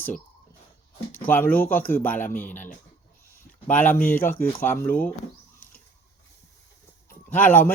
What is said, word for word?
สุดความรู้ก็คือบารมีนั่นแหละบารมีก็คือความรู้ถ้าเราไม่